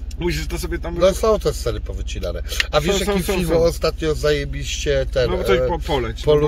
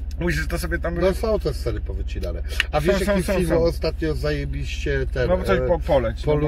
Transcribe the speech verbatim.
Musisz to sobie tam... No są te sceny powycinane. A wiesz, są, jaki są, film są. ostatnio zajebiście ten... No bo coś po, poleć. Polu,